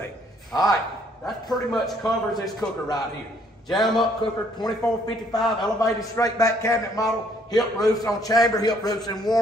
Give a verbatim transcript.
All right, that pretty much covers this cooker right here. Jam up cooker, twenty-four fifty-five, elevated straight back cabinet model, hip roofs on chamber, hip roofs in warm.